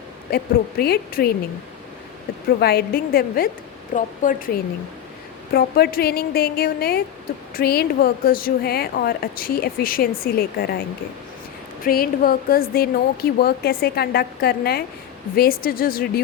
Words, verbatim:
appropriate training, with providing them with proper training. Proper training देंगे उन्हें तो trend workers जो हैं और अच्छी एफिशिएंसी लेकर आएंगे. ट्रेंड वर्कर्स दे नो कि वर्क कैसे कंडक्ट करना है, वेस्टेजेस रिड्यूस